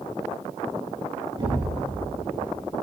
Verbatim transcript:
(no speech)